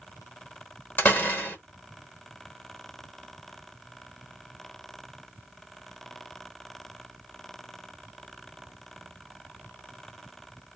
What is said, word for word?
(no speech)